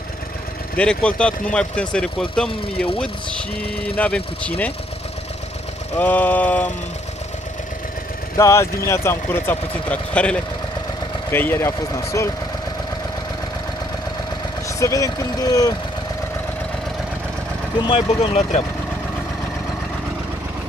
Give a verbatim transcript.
De recoltat nu mai putem să recoltăm, e ud și nu avem cu cine. Da, azi dimineața am curățat puțin tractoarele, că ieri a fost nasol. Și să vedem când, când mai băgăm la treabă.